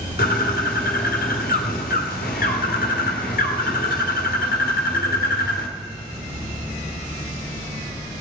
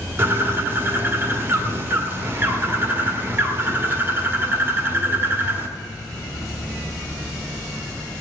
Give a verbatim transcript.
(no speech)